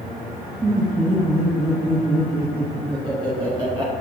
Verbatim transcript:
(no speech)